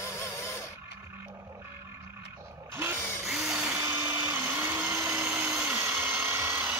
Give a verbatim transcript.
(no speech)